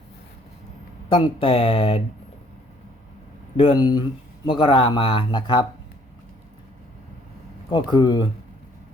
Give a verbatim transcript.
ตั้งแต่เดือนมกรามานะครับก็คือ